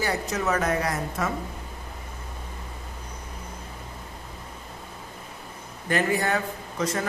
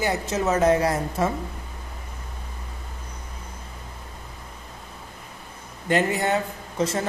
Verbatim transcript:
Actual word आएगा anthem. Then we have question